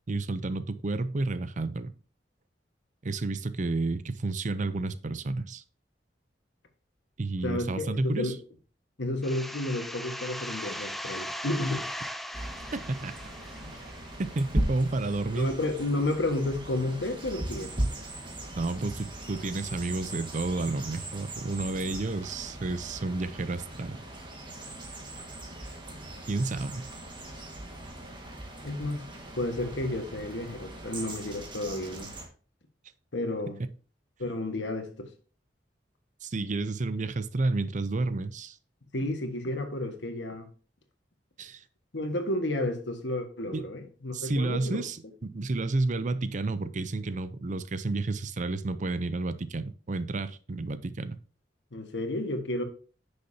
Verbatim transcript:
ir soltando tu cuerpo y relajándolo. Eso he visto que, que funciona a algunas personas. Y está ¿Sabes qué? bastante Esos curioso. son, esos son los primeros pasos para aprender a Como para No me, dormir. pre- no me preguntes cómo sé, pero sí es. No, pues tú, tú tienes amigos de todo a lo mejor. Uno de ellos es un viajero astral. ¿Quién sabe? Es más, puede ser que yo sea el viajero, pero no me digas todavía, ¿no? Pero, pero un día de estos. Si quieres hacer un viaje astral mientras duermes. Sí, sí quisiera, pero es que ya. Siento que un día de estos lo logro, ¿eh? No sé Si lo cuándo, pero haces, si lo haces, ve al Vaticano, porque dicen que no, los que hacen viajes astrales no pueden ir al Vaticano o entrar en el Vaticano. en serio, yo quiero.